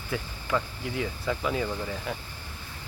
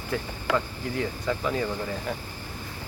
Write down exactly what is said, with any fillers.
Gitti. Bak gidiyor. Saklanıyor bak oraya. Heh.